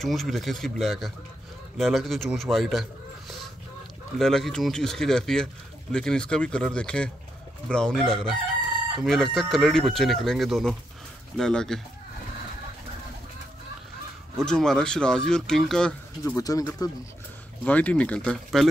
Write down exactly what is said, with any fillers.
चूंच भी देखें इसकी ब्लैक है, लैला की तो चूंच वाइट है, लैला की चूंच इसके जैसी है, लेकिन इसका भी कलर देखें ब्राउन ही लग रहा है। तो मुझे लगता है कलर ही बच्चे निकलेंगे दोनों लैला के। और जो हमारा शराजी और किंग का जो बच्चा निकलता है वाइट ही निकलता है। पहले